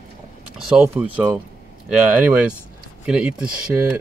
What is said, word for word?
Soul food, so yeah, anyways, gonna eat this shit.